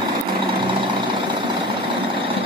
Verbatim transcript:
(no speech)